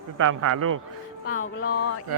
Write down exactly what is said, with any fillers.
จะตามหาลูกเปล่ารอ